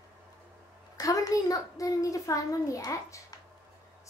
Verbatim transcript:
Currently not don't need to find one yet.